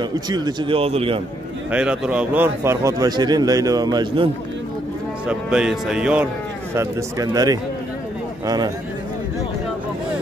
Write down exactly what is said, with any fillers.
uch yil ichida yozilgan Hayratur Abror, Farhod va Shirin, Layla va Majnun, Sabbay Sayyor, Saddi Iskandari. Ana